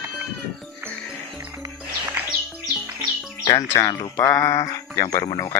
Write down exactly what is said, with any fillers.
Dan jangan lupa yang baru menemukan